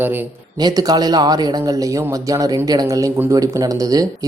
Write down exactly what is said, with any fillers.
நேற்று காலையில் ஆறு இடங்கள்லையும் மத்தியானம் ரெண்டு இடங்கள்லையும் குண்டுவெடிப்பு நடந்தது.